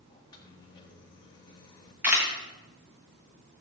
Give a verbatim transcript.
(no speech)